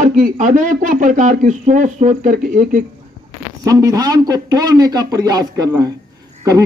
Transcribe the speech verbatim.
की अनेकों प्रकार की सोच सोच करके एक एक संविधान को तोड़ने का प्रयास कर रहा है। कभी